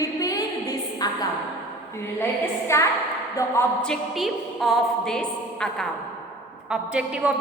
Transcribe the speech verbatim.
prepare this account. Let us start the objective of this account. Objective of